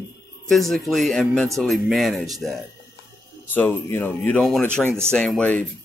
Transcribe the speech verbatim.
physically and mentally manage that. So, you know, you don't want to train the same way